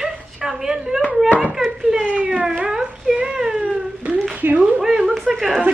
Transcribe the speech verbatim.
She got me a little record player. How cute. Isn't it cute? Wait, it looks like a...